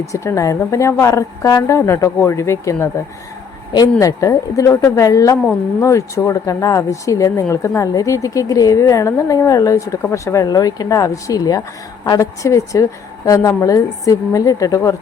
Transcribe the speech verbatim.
വെച്ചിട്ടുണ്ടായിരുന്നു. അപ്പോൾ ഞാൻ വറുക്കാണ്ടാണ് കേട്ടോ കോഴി വെക്കുന്നത്. എന്നിട്ട് ഇതിലോട്ട് വെള്ളം ഒന്നും ഒഴിച്ചു കൊടുക്കേണ്ട ആവശ്യമില്ല. നിങ്ങൾക്ക് നല്ല രീതിക്ക് ഗ്രേവി വേണമെന്നുണ്ടെങ്കിൽ വെള്ളം ഒഴിച്ചു കൊടുക്കാം, പക്ഷെ വെള്ളം ഒഴിക്കേണ്ട ആവശ്യമില്ല. അടച്ച് വെച്ച് നമ്മൾ സിമ്മിലിട്ടിട്ട് കുറച്ച്